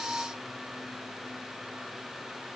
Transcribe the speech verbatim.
(no speech)